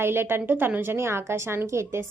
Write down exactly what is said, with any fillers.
Highlight అంటూ తనుజని ఆకాశానికి ఎత్తేస్తుంది.